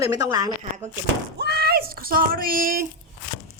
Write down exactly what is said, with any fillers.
เลยไม่ต้องล้างนะคะก็เก็บว้าย sorry